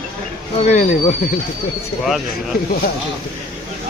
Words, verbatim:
બગડેલી બગડેલી